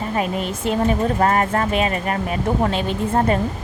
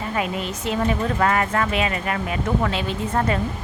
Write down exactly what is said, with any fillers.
थाखायनो एसे माने बोरैबा जाबाय आरो गारामाया दह'नाय बायदि जादों